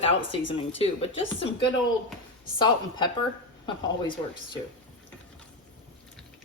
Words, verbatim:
without seasoning too, but just some good old salt and pepper always works too.